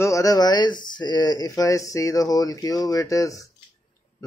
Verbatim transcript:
So otherwise, if I see the whole cube, it is